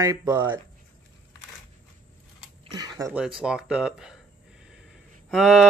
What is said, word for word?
but that lid's locked up. Uh,